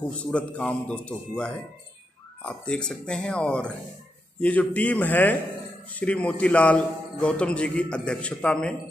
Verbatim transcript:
खूबसूरत काम दोस्तों हुआ है, आप देख सकते हैं। और ये जो टीम है श्री मोतीलाल गौतम जी की अध्यक्षता में